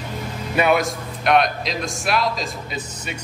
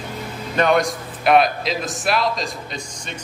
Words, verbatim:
Now, it's uh, in the south, it's, it's six.